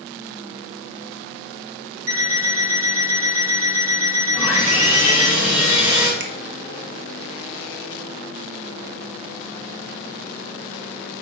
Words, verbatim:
(no speech)